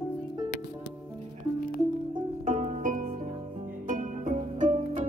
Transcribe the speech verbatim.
(no speech)